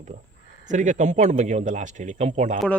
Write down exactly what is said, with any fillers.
Sir ಈಗ compound ಬಗ್ಗೆ ಒಂದು ಲಾಸ್ಟ್ ಹೇಳಿ. ಕಂಪೌಂಡ್